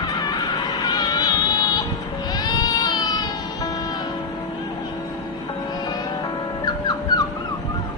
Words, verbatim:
(no speech)